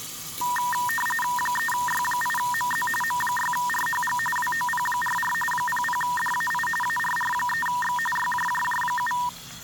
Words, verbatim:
(no speech)